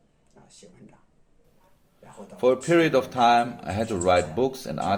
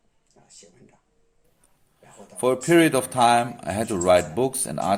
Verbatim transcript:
For a period of time, I had to write books and articles